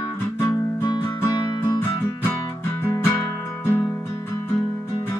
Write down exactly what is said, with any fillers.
(no speech)